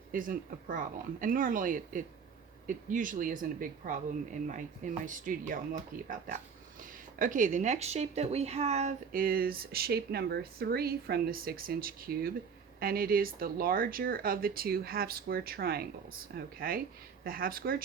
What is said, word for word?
isn't a problem. And normally it, it, it usually isn't a big problem in my, in my studio. I'm lucky about that. Okay, the next shape that we have is shape number three from the six inch cube, and it is the larger of the two half square triangles. Okay, the half square